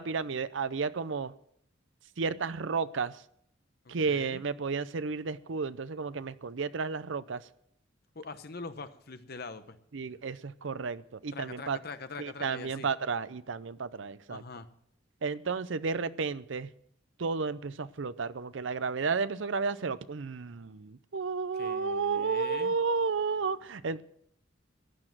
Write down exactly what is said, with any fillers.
pirámide había como ciertas rocas que Ok. me podían servir de escudo, entonces como que me escondía detrás de las rocas. O haciendo los backflips de lado, pues. Y eso es correcto. Y Traca, también traca, para traca, traca, y traca, y también para así. atrás, y también para atrás, exacto. Ajá. Entonces, de repente, todo empezó a flotar, como que la gravedad empezó a gravedad cero. ¡Pum! ¿Qué? En-